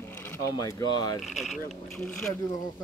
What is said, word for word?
Oh my God. Like real quick. You just gotta do the whole thing.